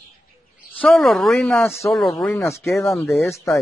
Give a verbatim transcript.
Solo ruinas, solo ruinas quedan de esta